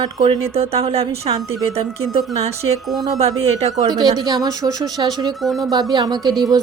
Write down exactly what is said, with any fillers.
করে নিত তাহলে আমি শান্তি পেতাম, কিন্তু না, সে কোনোভাবেই এটা করবে না। এদিকে আমার শ্বশুর শাশুড়ি কোনোভাবেই আমাকে ডিভোর্স